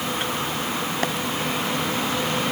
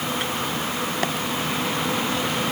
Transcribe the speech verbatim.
(no speech)